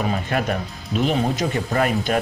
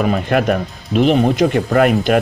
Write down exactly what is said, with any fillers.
por Manhattan. Dudo mucho que Prime trate